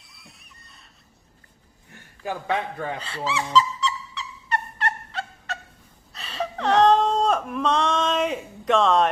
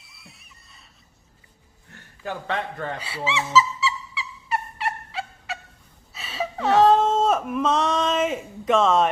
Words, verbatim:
Got a backdraft going on. Yeah. Oh my God.